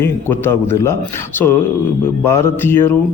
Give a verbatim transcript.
ಗೊತ್ತಾಗುವುದಿಲ್ಲ. ಸೊ ಭಾರತೀಯರು